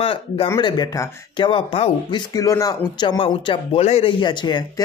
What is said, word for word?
ગામડે બેઠા કેવા ભાવ વીસ કિલોના ઊંચામાં ઊંચા બોલાઈ રહ્યા છે।